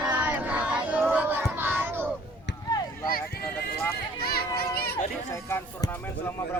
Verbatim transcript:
Tadi selesaikan turnamen selama berapa